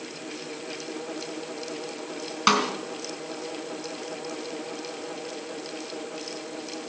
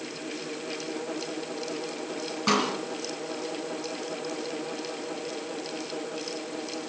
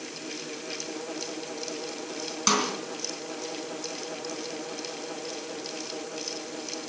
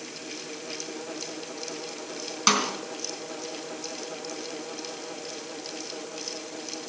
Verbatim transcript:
(no speech)